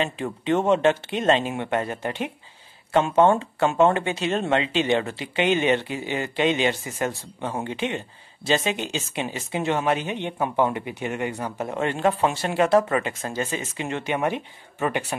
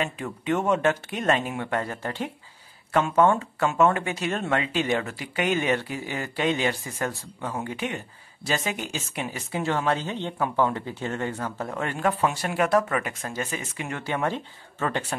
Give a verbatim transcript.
Tube tube और duct की lining में पाया जाता है। ठीक, compound compound epithelial multi layered होती है, कई लेयर की कई लेयर की सेल्स होंगी। ठीक है, जैसे कि स्किन स्किन जो हमारी है ये कंपाउंड एपिथेलियल का एग्जांपल है और इनका फंक्शन क्या होता है, प्रोटेक्शन। जैसे स्किन जो होती है हमारी प्रोटेक्शन